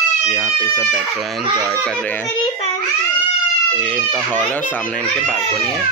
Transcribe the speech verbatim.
यहाँ पे सब बैठ रहे हैं, एंजॉय कर रहे हैं। तो ये इनका हॉल है और सामने इनके बालकनी है।